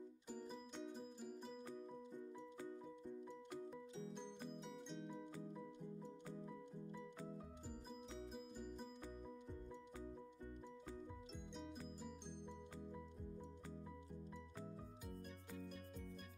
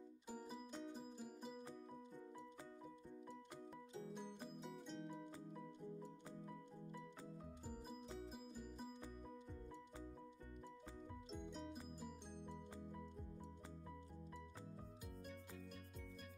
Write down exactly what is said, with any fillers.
(no speech)